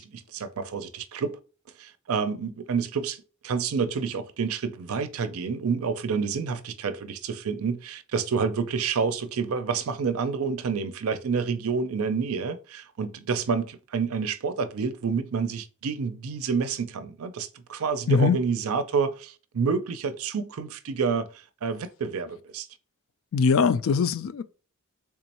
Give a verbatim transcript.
ich sage mal vorsichtig, Club ähm, eines Clubs kannst du natürlich auch den Schritt weitergehen, um auch wieder eine Sinnhaftigkeit für dich zu finden, dass du halt wirklich schaust, okay, wa was machen denn andere Unternehmen vielleicht in der Region, in der Nähe und dass man ein eine Sportart wählt, womit man sich gegen diese messen kann, ne? Dass du quasi der Mhm. Organisator möglicher zukünftiger, äh, Wettbewerbe bist. Ja, das ist